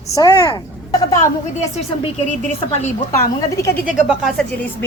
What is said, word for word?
Sir, nakadamo kay sir sa bakery diri sa palibot tamo nga dili ka gidya bakal sa Jilis